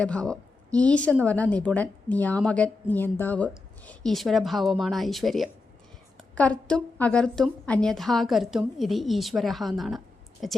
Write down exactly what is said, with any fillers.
ഭാവം. ഈശ് എന്ന് പറഞ്ഞാൽ നിപുണൻ, നിയാമകൻ, നിയന്താവ്. ഈശ്വരഭാവമാണ് ഐശ്വര്യം. കർത്തും അകർത്തും അന്യഥാ കർത്തും ഇത് ഈശ്വരഃ എന്നാണ്.